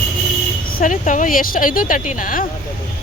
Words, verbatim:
ಸರಿ ತಗೋ. ಎಷ್ಟು? ಇದು ತರ್ಟಿನಾ?